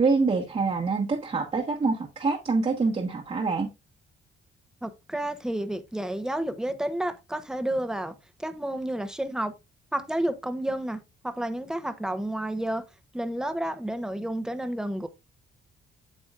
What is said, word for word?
riêng biệt hay là nên tích hợp với các môn học khác trong cái chương trình học hả bạn? Thật ra thì việc dạy giáo dục giới tính đó có thể đưa vào các môn như là sinh học hoặc giáo dục công dân nè, hoặc là những cái hoạt động ngoài giờ lên lớp đó để nội dung trở nên gần gũi.